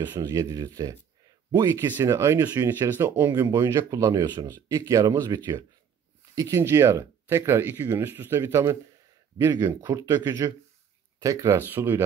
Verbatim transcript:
kullanıyorsunuz yedi litre. Bu ikisini aynı suyun içerisinde on gün boyunca kullanıyorsunuz. İlk yarımız bitiyor. İkinci yarı tekrar iki gün üst üste vitamin, bir gün kurt dökücü, tekrar suluyla